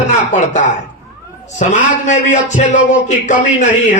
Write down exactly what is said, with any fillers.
पड़ता है। समाज में भी अच्छे लोगों की कमी नहीं है।